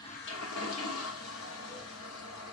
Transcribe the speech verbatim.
(no speech)